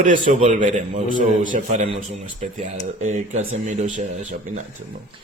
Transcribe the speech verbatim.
Por eso volveremos, ou xa faremos un especial eh, Casemiro xa, xa opinaches, non?